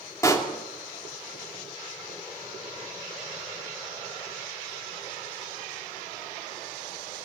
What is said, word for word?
(no speech)